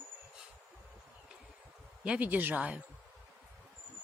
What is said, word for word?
Я від'їжджаю.